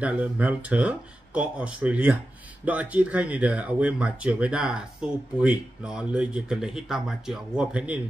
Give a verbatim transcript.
Dollar Melter có Australia đó chỉ khai này để ở bên mặt chiều với đa su bùi nóเลยจะกันเลยที่ตามมาเจอว่าเพนนี่